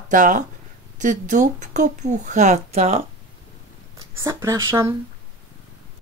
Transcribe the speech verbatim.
Tata, ty dupko puchata. Zapraszam.